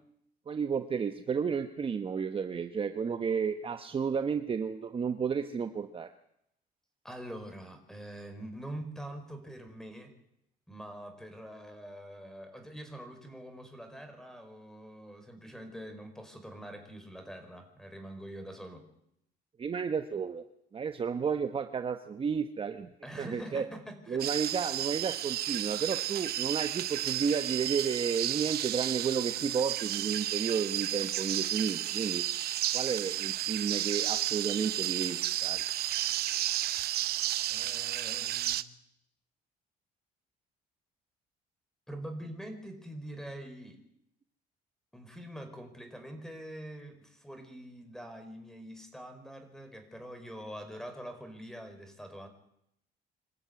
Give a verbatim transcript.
quali porteresti? Perlomeno il primo voglio sapere, cioè quello che assolutamente non, non potresti non portare. Allora, eh, non tanto per me, ma per... eh, oddio, io sono l'ultimo uomo sulla Terra o semplicemente non posso tornare più sulla Terra e rimango io da solo? Rimani da solo, ma adesso non voglio fare il catastrofista, perché l'umanità l'umanità continua, però tu non hai più possibilità di vedere niente tranne quello che ti porti in un periodo di tempo indefinito, quindi qual è il film che assolutamente devi fare? Ehm, Probabilmente ti direi un film completamente fuori dai miei standard, che però io ho adorato alla follia ed è stato